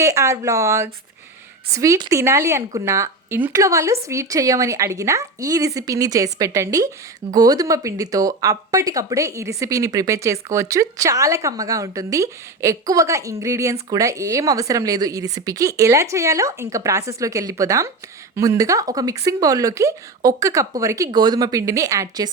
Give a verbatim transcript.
KR vlogs. Sweet తినాలి అనుకున్నా, ఇంట్లో వాళ్ళు స్వీట్ చేయమని అడిగినా ఈ రెసిపీని చేసి పెట్టండి. గోధుమ పిండితో అప్పటికప్పుడే ఈ రెసిపీని ప్రిపేర్ చేసుకోవచ్చు. చాలా కమ్మగా ఉంటుంది. ఎక్కువగా ఇంగ్రీడియంట్స్ కూడా ఏం అవసరం లేదు ఈ రెసిపీకి. ఎలా చేయాలో ఇంకా ప్రాసెస్లోకి వెళ్ళిపోదాం. ముందుగా ఒక మిక్సింగ్ బౌల్లోకి ఒక్క కప్పు వరకు గోధుమ పిండిని యాడ్ చేసుకోవాలి.